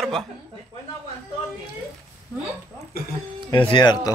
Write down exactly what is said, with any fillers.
Después no aguantó, ¿Mm? Es cierto.